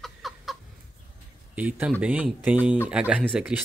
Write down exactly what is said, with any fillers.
E também tem a Garniza Cristal.